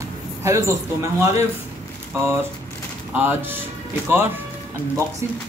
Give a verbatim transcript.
hello दोस्तों, मैं हूं आरिफ और आज एक और अनबॉक्सिंग